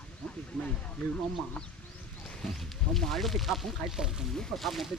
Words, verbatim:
ไม่ลืมเอาหมาเอาหมาแล้วไปทับของขายต่อตรงนี้เขาทำมันเป็น